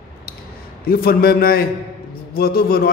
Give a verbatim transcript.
Thì cái phần mềm này vừa tôi vừa nói